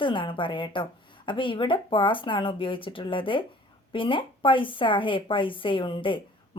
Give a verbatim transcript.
പത്ത് എന്നാണ് പറയുക കേട്ടോ. അപ്പോൾ ഇവിടെ പാസ് എന്നാണ് ഉപയോഗിച്ചിട്ടുള്ളത്. പിന്നെ പൈസ ഹേ പൈസയുണ്ട്,